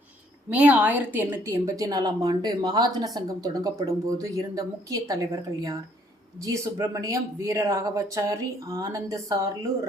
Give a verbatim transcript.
மே ஆயிரத்தி எண்ணூற்றி எண்பத்தி நாலாம் ஆண்டு மகாஜன சங்கம் தொடங்கப்படும் போது இருந்த முக்கிய தலைவர்கள் யார்? ஜி சுப்பிரமணியம், வீரராகவாச்சாரி, ஆனந்த சார்லு,